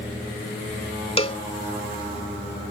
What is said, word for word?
(no speech)